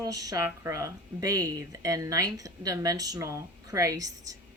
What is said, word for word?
chakra bathe in ninth dimensional Christ